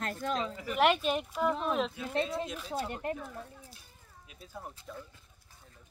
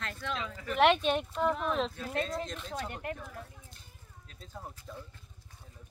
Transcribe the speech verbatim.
Hải rồi. Chị lấy chị có khu được chị lấy cái xoài chị thấy luôn. Chị biết sao hậu chở.